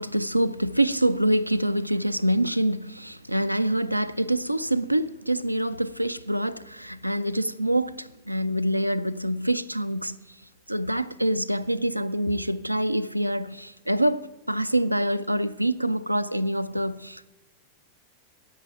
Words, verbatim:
the soup, the fish soup lohi keto, which you just mentioned. And I heard that it is so simple, just made of the fish broth, and it is smoked and with layered with some fish chunks. So that is definitely something we should try if we are ever passing by, or, or if we come across any of the